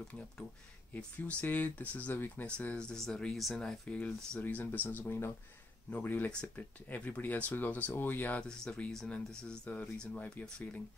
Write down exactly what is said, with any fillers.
looking up to. If you say this is the weaknesses, this is the reason I failed, this is the reason business is going down, nobody will accept it. Everybody else will also say, oh yeah, this is the reason and this is the reason why we are failing.